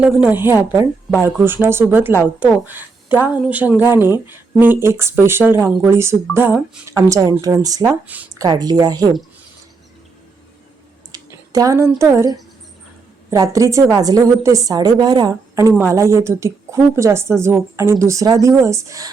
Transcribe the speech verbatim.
लग्न हे आपण बाळकृष्णासोबत लावतो, त्या अनुषंगाने मी एक स्पेशल रांगोळी सुद्धा आमच्या एंट्रन्सला काढली आहे. त्यानंतर रात्रीचे वाजले होते साडेबारा आणि मला येत होती खूप जास्त झोप आणि दुसरा दिवस